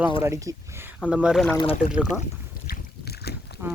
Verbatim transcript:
ஒரு அடிக்கு அந்த மாதிரி நாங்கள் நட்டுட்ருக்கோம்.